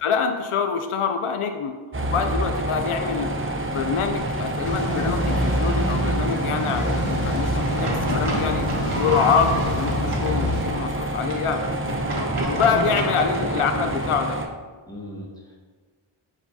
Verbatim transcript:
فلقى انتشار واشتهر وبقى نجم، وبقى دلوقتي بقى بيعمل برنامج بقى تقريبًا برنامج تلفزيوني أو برنامج يعني على على الإنترنت، برنامج يعني له رعاة ومشهور ومصروف عليه يعني، وبقى بيعمل عليه العمل بتاعه ده. إمم.